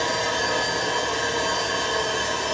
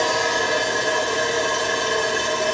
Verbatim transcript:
(no speech)